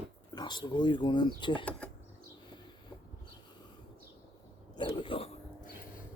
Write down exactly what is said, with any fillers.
Nice little oil going into. There we go.